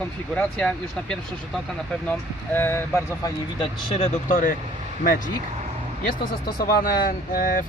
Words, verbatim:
Konfiguracja już na pierwszy rzut oka na pewno e, bardzo fajnie widać trzy reduktory Magic. Jest to zastosowane e, w